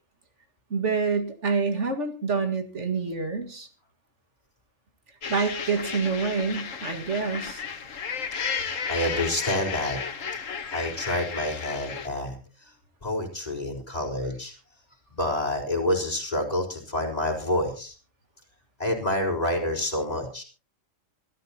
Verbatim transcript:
But I haven't done it in years. Life gets in the way, I guess. I understand that. I tried my hand at poetry in college, but it was a struggle to find my voice. I admire writers so much.